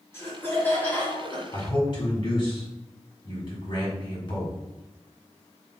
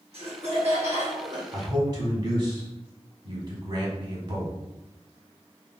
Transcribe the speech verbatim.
I hope to induce you to grant me a boat